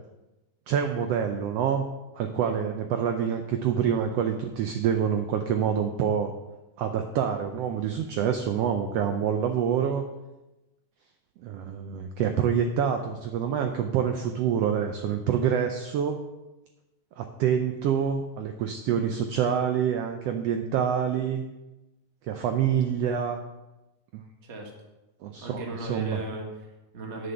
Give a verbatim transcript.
c'è un modello, no? Al quale ne parlavi anche tu prima, al quale tutti si devono in qualche modo un po' adattare. Un uomo di successo, un uomo che ha un buon lavoro, eh, che è proiettato, secondo me, anche un po' nel futuro adesso, nel progresso, attento alle questioni sociali e anche ambientali, che ha famiglia, mm, Certo, non so, anche non insomma. avere, non avere